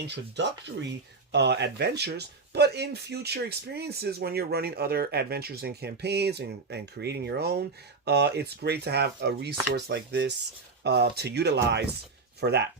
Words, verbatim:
introductory uh, adventures, but in future experiences when you're running other adventures and campaigns and, and creating your own, uh, it's great to have a resource like this uh, to utilize for that.